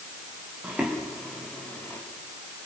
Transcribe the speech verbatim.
(no speech)